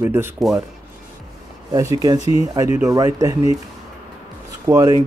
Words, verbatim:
with the squat. As you can see, I do the right technique, squatting